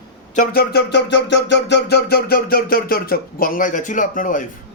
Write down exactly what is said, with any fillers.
Chop chop chop chop chop chop chop chop chop chop chop chop chop chop chop গঙ্গায় গেছিল আপনার wife?